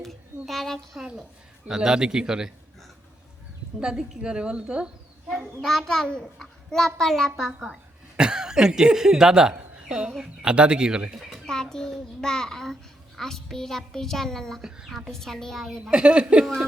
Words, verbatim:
দাদা খেলে। আর দাদি কি করে? দাদি কি করে বল তো? দাদা লাপা লাপা করে। দাদা আর দাদি কি করে? দাদি বা আসপি রাপি চালালা হাপি চালিয়ে আইলা।